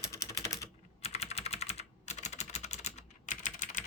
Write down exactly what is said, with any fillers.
(no speech)